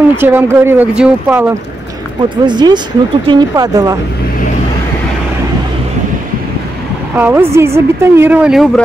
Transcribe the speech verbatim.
Помните, я вам говорила, где упала? Вот вот здесь, но тут я не падала. А вот здесь забетонировали, убрали.